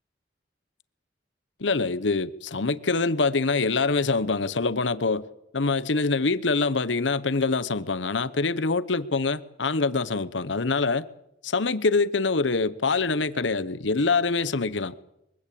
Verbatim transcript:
இல்ல, இல்ல. இது சமைக்கிறதுன்னு பார்த்தீங்கன்னா, எல்லாருமே சமைப்பாங்க. சொல்லப்போனா இப்போ நம்ம சின்ன, சின்ன வீட்லலாம் பார்த்தீங்கன்னா, பெண்கள் தான் சமைப்பாங்க. ஆனா பெரிய, பெரிய ஹோட்டலுக்கு போங்க, ஆண்கள் தான் சமைப்பாங்க. அதனால சமைக்கிறதுக்குன்னு ஒரு பாலினமே கிடையாது. எல்லாருமே சமைக்கலாம்.